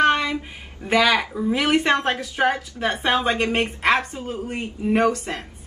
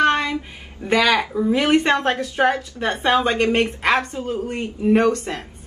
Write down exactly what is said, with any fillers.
time. That really sounds like a stretch. That sounds like it makes absolutely no sense.